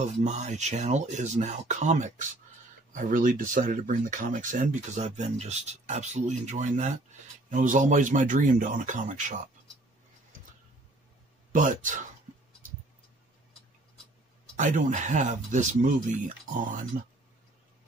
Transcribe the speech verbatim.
of my channel is now comics. I really decided to bring the comics in because I've been just absolutely enjoying that. And it was always my dream to own a comic shop. But I don't have this movie on